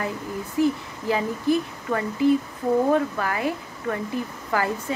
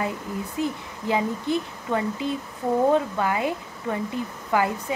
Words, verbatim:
by ए सी यानी कि twenty four by twenty five